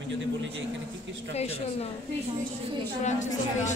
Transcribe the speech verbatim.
আমি যদি বলি যে এখানে কি কি স্ট্রাকচার আছে